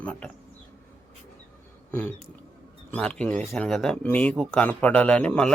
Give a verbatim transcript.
అన్నమాట. మార్కింగ్ వేసాను కదా, మీకు కనపడాలని మళ్ళీ